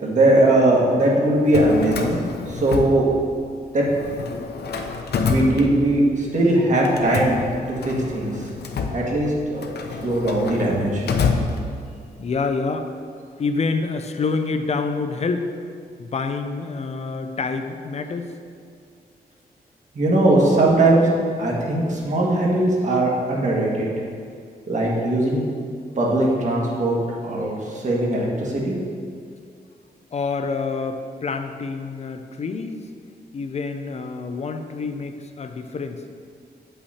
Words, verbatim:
That, uh, that would be amazing. So that we, we still have time to fix things. At least slow down the damage. Yeah, yeah. Even uh, slowing it down would help. Buying uh, time matters. You know, sometimes I think small habits are underrated, like using public transport or saving electricity. Or uh, planting uh, trees. Even uh, one tree makes a difference.